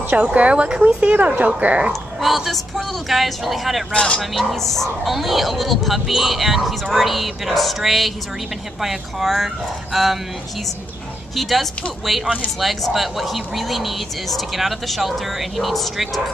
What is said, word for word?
Joker, what can we say about Joker? Well, this poor little guy has really had it rough. I mean, he's only a little puppy and he's already been astray. He's already been hit by a car. Um, he's He does put weight on his legs, but what he really needs is to get out of the shelter, and he needs strict